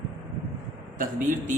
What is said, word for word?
तकबीर